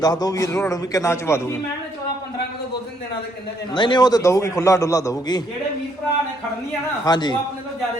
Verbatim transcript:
ਦੱਸ ਦੋ ਵੀਰ ਹੋਰਾਂ ਨੂੰ ਵੀ ਕਿੰਨਾ ਚਵਾ ਦੋਗੇ। ਮੈਂ ਚੌਦਾਂ ਪੰਦਰਾਂ ਕਿਲੋ ਦੁੱਧ ਦੇਣਾ ਤੇ ਕਿੰਨੇ ਦੇਣਾ? ਨਹੀਂ ਨਹੀਂ ਉਹ ਤੇ ਦਊਗੀ, ਖੁੱਲਾ ਡੁੱਲਾ ਦਊਗੀ। ਜਿਹੜੇ ਵੀਰ ਭਰਾ ਨੇ ਖੜਨੀ ਆ ਨਾ ਉਹ ਆਪਣੇ ਤੋਂ ਜ਼ਿਆਦਾ